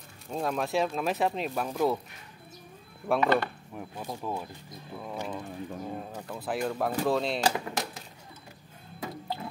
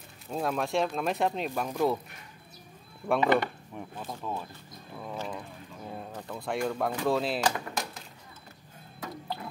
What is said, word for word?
Nama siapa? Namanya siapa nih, Bang Bro? Bang Bro. Oh, kantong sayur Bang Bro nih.